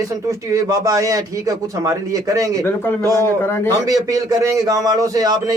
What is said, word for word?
संतुष्टि हुई बाबा आए हैं ठीक है कुछ हमारे लिए करेंगे, बिल्कुल तो करेंगे। हम भी अपील करेंगे गांव वालों से, आपने